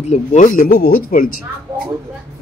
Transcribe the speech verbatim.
लेंबू बहुत फल।